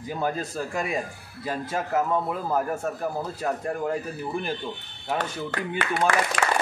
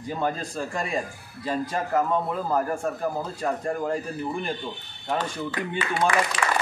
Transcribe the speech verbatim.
जे माझे सहकारी आहेत, ज्यांच्या कामामुळे माझ्यासारखा माणूस चार चार वेळा इथं निवडून येतो, कारण शेवटी मी तुम्हाला